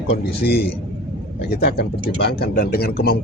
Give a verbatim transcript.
kondisi, ya kita akan pertimbangkan dan dengan kemampuan